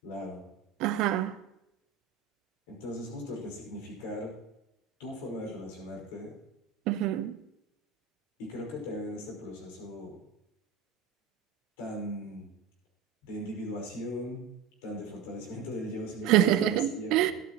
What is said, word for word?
Claro. Ajá. Entonces, justo resignificar tu forma de relacionarte. Ujú. Y creo que también en este proceso tan de individuación, tan de fortalecimiento del yo, si lo quieres ver así,